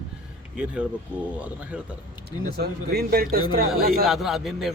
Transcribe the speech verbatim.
ಏನು ಹೇಳಬೇಕು ಅದನ್ನು ಹೇಳ್ತಾರೆ. ನಿನ್ನೆ ಗ್ರೀನ್ ಬೆಲ್ಟ್ ಈಗ ಅದನ್ನು ನಿನ್ನೆ